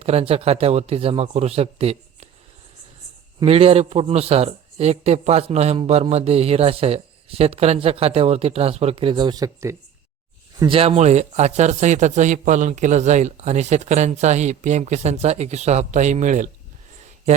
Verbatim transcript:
शेतकऱ्यांच्या खात्यावरती जमा करू शकते। मीडिया रिपोर्टनुसार एक ते पाच नोव्हेंबरमध्ये ही राशी शेतकऱ्यांच्या खात्यावरती ट्रान्सफर केली जाऊ शकते, ज्यामुळे आचारसंहिताचंही पालन केलं जाईल आणि शेतकऱ्यांचाही पी एम किसानचा एकविसावा हप्ताही मिळेल।